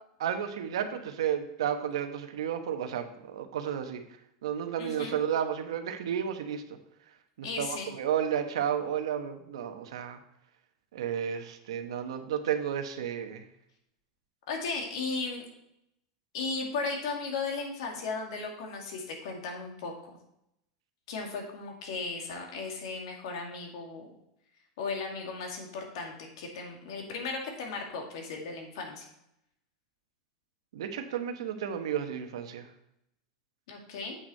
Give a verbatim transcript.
algo similar, pero te estoy, te- cuando nos escribimos por WhatsApp, ¿no? O cosas así. No, nunca ni nos Ujú. saludamos, simplemente escribimos y listo. No Y estamos como que, sí. hola, chao, hola, no, o sea, este, no, no, no tengo ese... Oye, y, y por ahí tu amigo de la infancia, ¿dónde lo conociste? Cuéntame un poco. ¿Quién fue como que esa, ese mejor amigo o el amigo más importante que te, el primero que te marcó, pues el de la infancia? De hecho, actualmente no tengo amigos de infancia. ¿Ok?